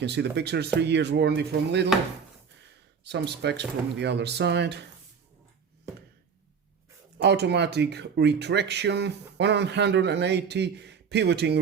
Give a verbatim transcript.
You can see the pictures, three years warranty from Lidl. Some specs from the other side. Automatic retraction, one hundred eighty pivoting